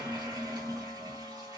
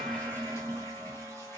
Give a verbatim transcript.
(no speech)